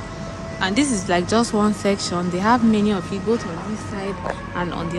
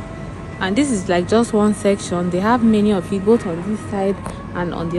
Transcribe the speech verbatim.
And this is like just one section. They have many of it both on this side and on the